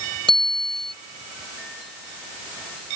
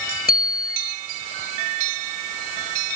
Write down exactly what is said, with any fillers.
(no speech)